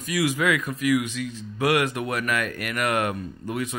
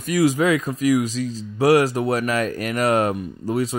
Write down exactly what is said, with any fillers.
Confused, very confused. He's buzzed or whatnot, and um, Luis